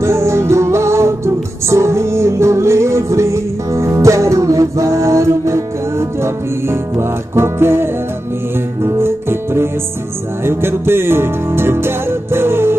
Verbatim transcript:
Dando alto, sorrindo livre, quero levar o meu canto amigo a qualquer amigo que precisar. Eu quero ter, eu quero ter